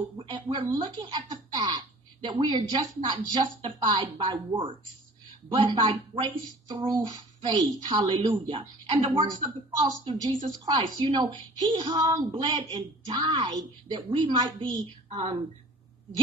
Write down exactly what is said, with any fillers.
we're looking at the fact that we are just not justified by works, but mm-hmm. by grace through faith. Hallelujah. And the mm-hmm. works of the cross through Jesus Christ. You know, he hung, bled, and died that we might be um